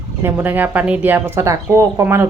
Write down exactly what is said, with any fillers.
নেমু টেঙা পানী দিয়াৰ পাছত আকৌ অকণমান